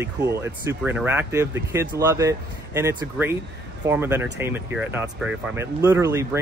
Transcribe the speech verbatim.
cool. It's super interactive. The kids love it, and it's a great form of entertainment here at Knott's Berry Farm. It literally brings